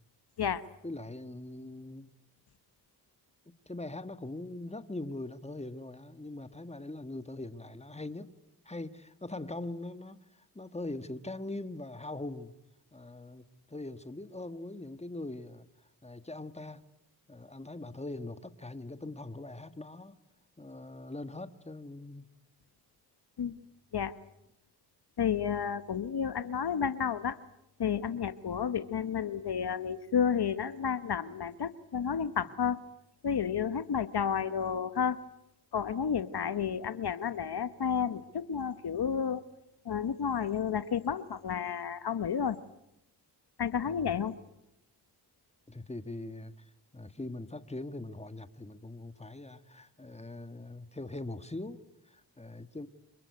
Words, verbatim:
Dạ. Với lại cái bài hát đó cũng rất nhiều người đã thể hiện rồi á, nhưng mà thấy bà đây là người thể hiện lại là hay nhất, hay, nó thành công, nó nó nó thể hiện sự trang nghiêm và hào hùng, à, thể hiện sự biết ơn với những cái người, à, cha ông ta. À, anh thấy bà thể hiện được tất cả những cái tinh thần của bài hát đó, à, lên hết chứ. Ừ. Dạ. Thì à, cũng như anh nói ban đầu đó, thì âm nhạc của Việt Nam mình thì à, ngày xưa thì nó mang đậm bản chất văn hóa dân tộc hơn, ví dụ như hát bài chòi đồ hơn. Còn em thấy hiện tại thì âm nhạc nó đã pha một chút à, kiểu à, nước ngoài như là K-pop hoặc là Âu Mỹ rồi, anh có thấy như vậy không? thì thì, thì à, khi mình phát triển thì mình hòa nhập thì mình cũng, cũng phải, à, à, theo theo một xíu. À, chứ